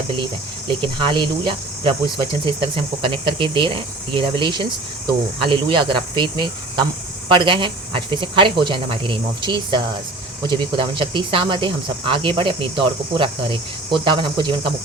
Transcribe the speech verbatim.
Believe है। लेकिन hallelujah, प्रभु इस वचन से इस तरह से हमको कनेक्ट करके दे रहे हैं ये रेवलेशंस। तो हालेलुया, अगर आप फेथ में कम पड़ गए हैं, आज फिर से खड़े हो जाए the mighty name of Jesus. मुझे भी खुदावन शक्ति सामर्थ दे, हम सब आगे बढ़े, अपनी दौड़ को पूरा करें। खुदावन हमको जीवन का